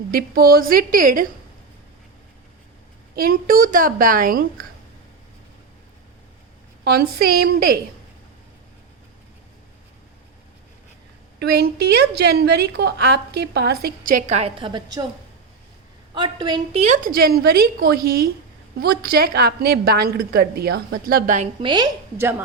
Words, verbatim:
deposited into the bank on same day। Twentieth जनवरी को आपके पास एक चेक आया था बच्चों, और ट्वेंटियथ जनवरी को ही वो चेक आपने बैंक्ड कर दिया, मतलब बैंक में जमा